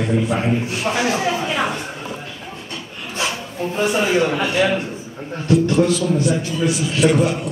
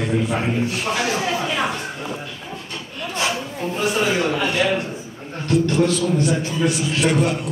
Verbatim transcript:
تدخل صوم ذاك بس